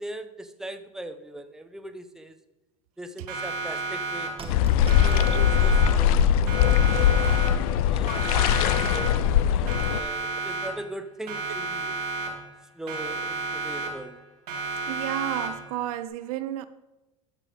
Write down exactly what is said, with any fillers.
they're disliked by everyone. Everybody says this in a sarcastic way to him. So he's so slow. So uh, it is not a good thing to be slow in today's world. Yeah, of course. Even